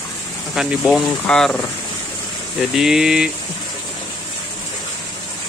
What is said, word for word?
akan dibongkar. Jadi